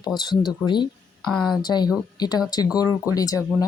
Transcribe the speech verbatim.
পছন্দ করি। যাই হোক, এটা হচ্ছে গরুর কলিজা ভুনা।